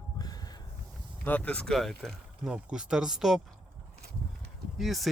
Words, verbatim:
натискаєте кнопку старт-стоп і